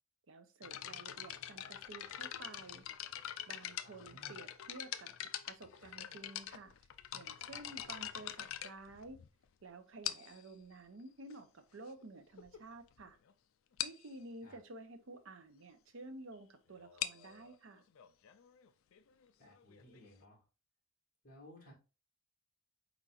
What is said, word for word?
แล้วเสริมรายละเอียดแฟนตาซีเข้าไปบางคนเปรียบเทียบกับประสบการณ์จริงค่ะอย่างเช่นตอนเจอสัตว์ร้ายแล้วขยายอารมณ์นั้นให้เหมาะกับโลกเหนือธรรมชาติค่ะวิธีนี้จะช่วยให้ผู้อ่านเนี่ยเชื่อมโยงกับตัวละครได้ค่ะแบบนี้นี่เองเนาะแล้วถัด